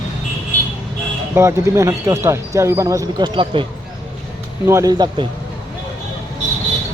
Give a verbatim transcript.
बघा किती मेहनत कष्ट आहे. त्यावेळी बनवायसाठी कष्ट लागते, नॉलेज लागते.